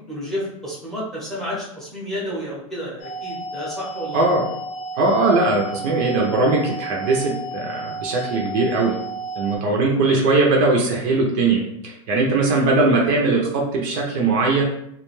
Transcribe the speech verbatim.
التكنولوجيا في التصميمات نفسها ما عادش تصميم يدوي أو كده أكيد، ده صح والّا غلط؟ آه، آه، آه، لأ تصميم إيه، ده البرامج اتحدّثت آه، بشكل كبير أوي، المطوّرين كل شوية بدأوا يسهّلوا الدنيا، يعني أنت مثلًا بدل ما تعمل الخط بشكل معيّن